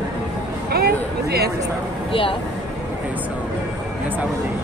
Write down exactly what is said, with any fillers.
Okay, what's the answer? Yeah. Okay, so yes, I would date.